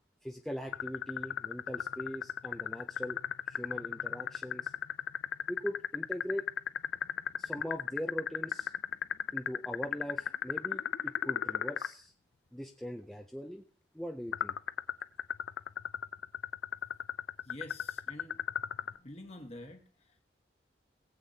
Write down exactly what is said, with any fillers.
Physical activity, mental space, and the natural human interactions. We could integrate some of their routines into our life. Maybe it could reverse this trend gradually. What do you think? Yes, and building on that,